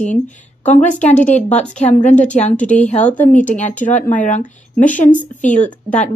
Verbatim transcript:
Congress candidate Babs Kham Randatiang today held a meeting at Tirat Mairang Missions Field that